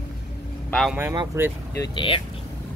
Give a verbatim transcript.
bao máy móc riêng chưa trẻ.